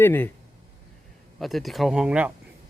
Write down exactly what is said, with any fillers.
นี่ว่าจะเข้าห้องแล้ว